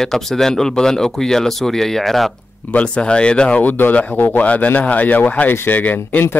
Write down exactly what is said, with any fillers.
qabsadeen dhul badan oo ku yaala Suuriya iyo Ciraaq balse hay'adaha u dooda xuquuqda aadanaha ayaa waxa ay sheegeen in